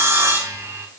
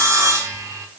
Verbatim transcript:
(no speech)